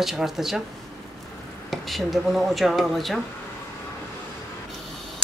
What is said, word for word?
çıkartacağım. Şimdi bunu ocağa alacağım.